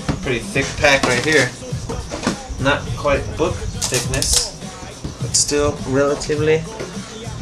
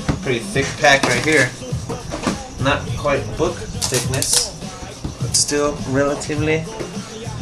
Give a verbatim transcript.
Pretty thick pack right here. Not quite book thickness, but still relatively